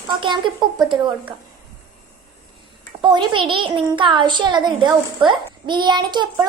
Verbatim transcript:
Okay, നമുക്കിപ്പോൾ ഉപ്പിട്ടിട്ട് കൊടുക്കാം. അപ്പോൾ ഒരു പിടി നിങ്ങൾക്ക് ആവശ്യമുള്ളത് ഇടുക ഉപ്പ്. ബിരിയാണിക്ക് എപ്പോഴും